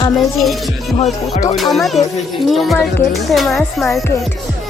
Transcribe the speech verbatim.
আমেজে ভরপুর। তো আমাদের নিউ মার্কেট ফেমাস মার্কেট